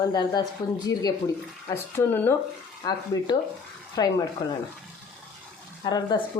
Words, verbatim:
ಒಂದು ಅರ್ಧ ಸ್ಪೂನ್ ಜೀರಿಗೆ ಪುಡಿ ಅಷ್ಟನ್ನು ಹಾಕ್ಬಿಟ್ಟು ಫ್ರೈ ಮಾಡ್ಕೊಳ್ಳೋಣ. ಅರ್ಧ ಸ್ಪೂನ್